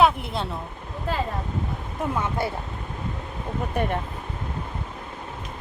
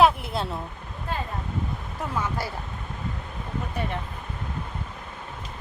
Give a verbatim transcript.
রাখলি কেন? কোথায় রাখ? তো মাথায় রাখ, উপরটায় রাখ।